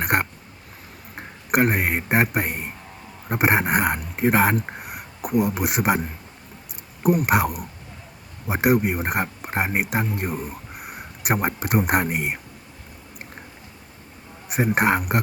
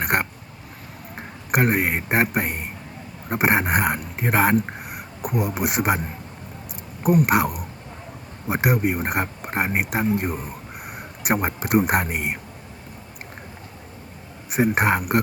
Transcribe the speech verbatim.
นะครับก็เลยได้ไปรับประทานอาหารที่ร้านครัวบุษบันกุ้งเผาวอเตอร์วิวนะครับร้านนี้ตั้งอยู่จังหวัดปทุมธานีเส้นทางก็